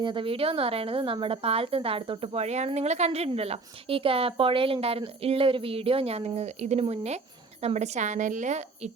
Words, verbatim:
ഇന്നത്തെ വീഡിയോ എന്ന് പറയുന്നത് നമ്മുടെ പാലത്തിന് താഴത്തോട്ട് പുഴയാണ്. നിങ്ങൾ കണ്ടിട്ടുണ്ടല്ലോ ഈ പുഴയിലുണ്ടായിരുന്ന ഉള്ള ഒരു വീഡിയോ ഞാൻ നിങ്ങൾ ഇതിനു മുന്നേ നമ്മുടെ ചാനലിൽ